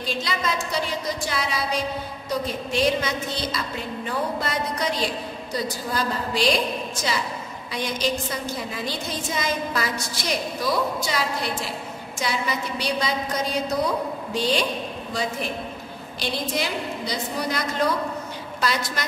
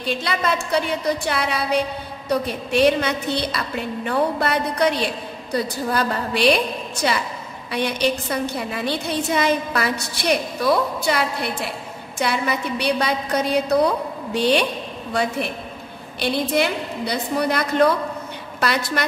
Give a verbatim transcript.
કેટલા બાદ કરીએ તો ચાર આવે? તો કે તેરમાંથી આપણે નવ બાદ કરીએ તો જવાબ આવે ચાર. અહીંયા એક સંખ્યા નાની થઈ જાય, પાંચ છે તો ચાર થઈ જાય. ચારમાંથી બે બાદ કરીએ તો બે વધે. એની જેમ દસમો દાખલો, પાંચમાં